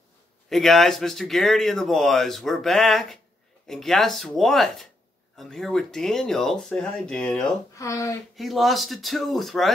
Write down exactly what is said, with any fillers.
Hey guys, Mister Garrity and the boys, we're back, and guess what? I'm here with Daniel. Say hi, Daniel. Hi. He lost a tooth, right?